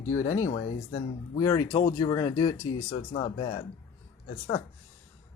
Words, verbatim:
do it anyways, then we already told you we're going to do it to you, so it's not bad. It's not,